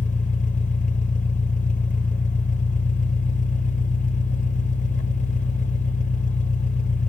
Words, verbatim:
(no speech)